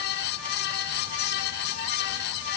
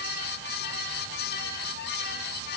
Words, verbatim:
(no speech)